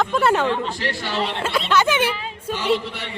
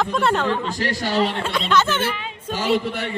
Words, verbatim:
ತಪ್ಪುದಾನ ಅವನು. ಅದೇ